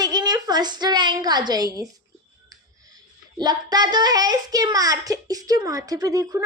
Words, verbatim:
लेकिन ये first rank आ जाएगी इसकी। लगता तो है इसके माथे इसके माथे पे देखो ना